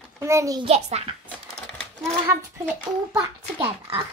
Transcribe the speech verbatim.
And then he gets that. Now I have to put it all back together.